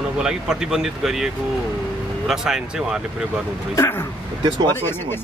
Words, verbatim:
को लागि प्रतिबन्धित गरिएको रसायन चाहिँ उहाँहरूले प्रयोग गर्नु हुँदैछ। त्यसको असर